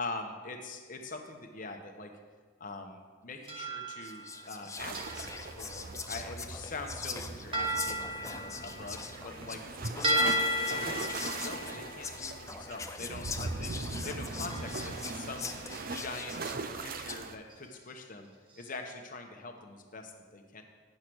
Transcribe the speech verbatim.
Um, it's it's something that yeah that like um, making sure to uh, I, it sounds silly because you're asking about bugs, but like the reality is no, they don't like they just they have no context that some giant creature that could squish them is actually trying to help them as best that they can.